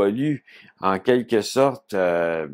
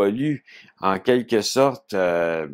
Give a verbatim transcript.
évolue en quelque sorte euh,